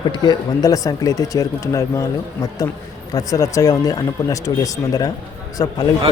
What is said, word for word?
ఇప్పటికే వందల సంఖ్యలు అయితే చేరుకుంటున్న అభిమానులు మొత్తం రచ్చ రచ్చగా ఉంది అన్నపూర్ణ స్టూడియోస్ ముందర. సో పల్లవి